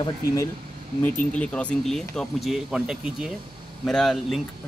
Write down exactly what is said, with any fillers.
Female meeting के लिए, crossing के लिए, तो आप मुझे कांटेक्ट कीजिए। मेरा लिंक